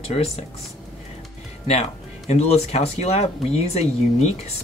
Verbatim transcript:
Characteristics. Now, in the Laskowski lab, we use a unique